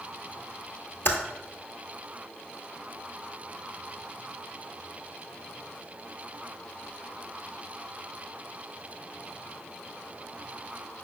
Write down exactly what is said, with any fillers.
(no speech)